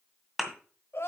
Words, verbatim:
(no speech)